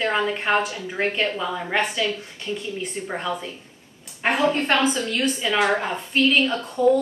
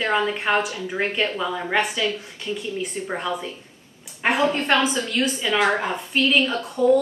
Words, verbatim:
there on the couch and drink it while I'm resting can keep me super healthy. I hope you found some use in our uh, feeding a cold